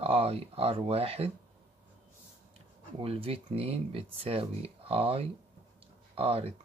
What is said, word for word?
اي ار واحد، والفي اتنين بتساوي اي ار